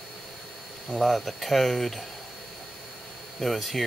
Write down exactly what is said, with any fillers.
a lot of the code that was here.